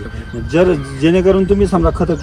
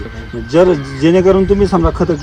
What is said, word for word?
जर जेणेकरून तुम्ही समजा खत